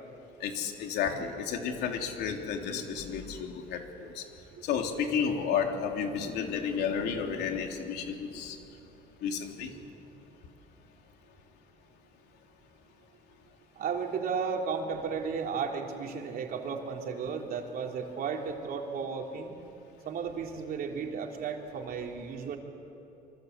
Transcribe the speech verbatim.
Ex- exactly. It's a different experience than just listening through headphones. So, speaking of art, have you visited any gallery or any exhibitions recently? I went to the contemporary art exhibition a couple of months ago. That was a quite thought provoking. Some of the pieces were a bit abstract from my usual.